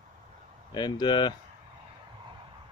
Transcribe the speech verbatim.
and uh,